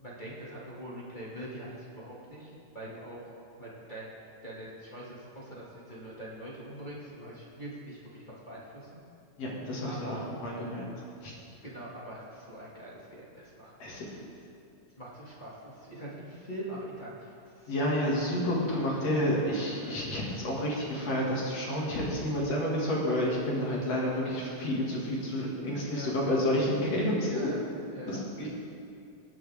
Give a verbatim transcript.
Man denkt, das Alkohol-Replay will dich eigentlich überhaupt nicht, weil du auch weil dein der der Choice ist, außer dass du diese Leu deine Leute umbringst oder des Spiels nicht wirklich was beeinflussen. Ja, das habe ich auch Aber mal gehört. genau, aber es ist so ein geiles Game. Es macht Es es macht so Spaß. Es ist halt wie 'n Film, aber interaktiv. Das ist Ja, so ja, super gut gemacht. Der ich ich hätte es auch richtig gefeiert, das zu schauen. Ich hätte es niemals selber gezockt, weil ich bin halt leider wirklich viel zu viel zu ängstlich, Ja. sogar bei solchen Games. Ja, ja. Ja, ja. Das geht